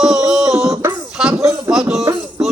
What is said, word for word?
সাধন ভজন